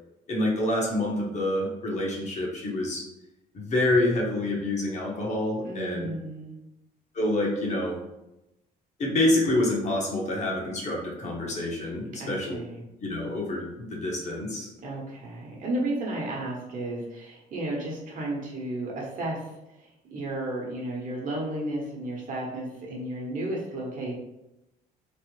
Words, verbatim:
In, like, the last month of the relationship, she was very heavily abusing alcohol, and so, like, you know, it basically was impossible to have a constructive conversation, I especially, see. you know, over the distance.